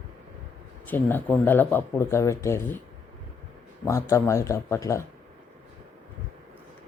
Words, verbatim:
చిన్న కుండలో పప్పు ఉడకబెట్టేది మా అత్తమ్మ ఇటు అప్పట్లో.